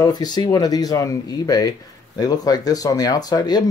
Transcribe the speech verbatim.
So if you see one of these on eBay, they look like this on the outside. It